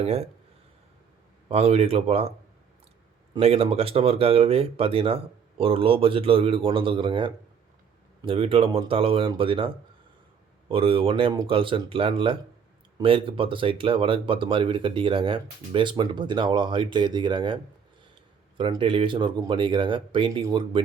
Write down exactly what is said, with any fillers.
வாங்க வீடியோக்குள்ளே போகலாம். இன்றைக்கி நம்ம கஸ்டமருக்காகவே பார்த்தீங்கன்னா ஒரு லோ பட்ஜெட்டில் ஒரு வீடு கொண்டு வந்துருக்குறேங்க. இந்த வீட்டோட மொத்த அளவு என்னென்னு பார்த்தீங்கன்னா ஒரு ஒன்றே முக்கால் சென்ட் லேண்டில் மேற்கு பார்த்த சைட்டில் வடக்கு பார்த்த மாதிரி வீடு கட்டிக்கிறாங்க. பேஸ்மெண்ட் பார்த்திங்கன்னா அவ்வளோ ஹைட்டில் ஏற்றிக்கிறாங்க. ஃப்ரண்ட் எலிவேஷன் ஒர்க்கும் பண்ணிக்கிறாங்க. Painting work